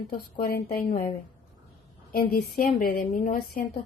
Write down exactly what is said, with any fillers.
mil novecientos cuarenta y nueve. En diciembre de mil novecientos